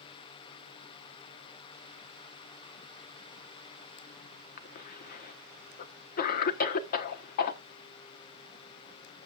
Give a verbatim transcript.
(no speech)